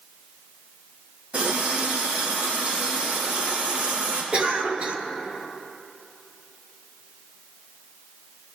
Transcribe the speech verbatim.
(no speech)